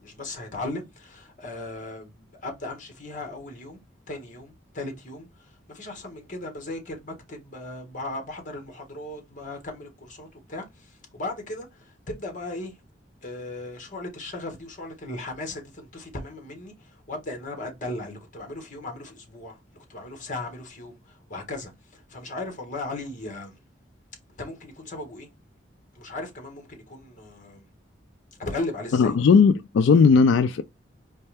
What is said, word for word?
مش بس هيتعلم، آه ابدا امشي فيها اول يوم، تاني يوم، تالت يوم، مفيش احسن من كده. بذاكر، بكتب، بحضر المحاضرات، بكمل الكورسات وبتاع، وبعد كده تبدا بقى ايه آه شعله الشغف دي وشعله الحماسه دي تنطفي تماما مني، وابدا ان انا بقى اتدلع. اللي كنت بعمله في يوم اعمله في اسبوع، اللي كنت بعمله في ساعه اعمله في يوم، وهكذا. فمش عارف والله يا علي آه ده ممكن يكون سببه ايه، مش عارف كمان ممكن يكون آه اتغلب عليه ازاي. انا اظن اظن ان انا عارف